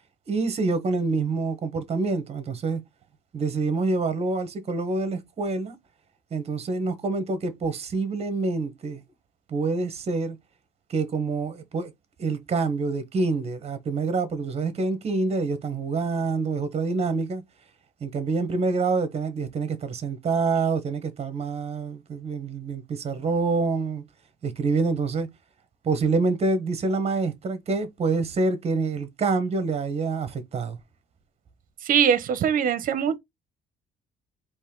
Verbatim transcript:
y siguió con el mismo comportamiento. Entonces decidimos llevarlo al psicólogo de la escuela. Entonces nos comentó que posiblemente puede ser que como el cambio de kinder a primer grado, porque tú sabes que en kinder ellos están jugando, es otra dinámica. En cambio, ya en primer grado tienen, tienen que estar sentados, tienen que estar más en, en pizarrón, escribiendo. Entonces, posiblemente dice la maestra que puede ser que el cambio le haya afectado. Sí, eso se evidencia mucho